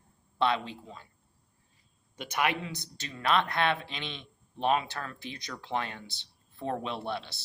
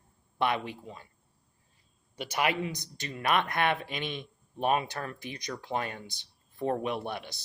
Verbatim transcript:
by week one. The Titans do not have any long-term future plans for Will Levis.